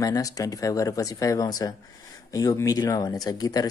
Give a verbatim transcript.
Minus twenty five गरेपछि five आउँछ। यो मिडिलमा भने छ गीता र